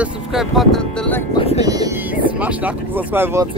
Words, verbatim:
Subscribe button, the like button. Smash that subscribe button.